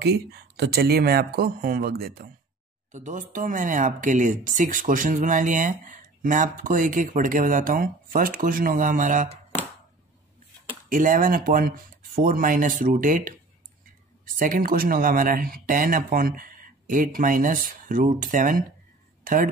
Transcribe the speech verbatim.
की। तो चलिए मैं आपको होमवर्क देता हूँ। तो दोस्तों मैंने आपके लिए सिक्स क्वेश्चंस बना लिए हैं, मैं आपको एक एक पढ़ के बताता हूँ। फर्स्ट क्वेश्चन होगा हमारा eleven upon four minus root eight. Second question होगा हमारा ten upon eight minus root seven. Third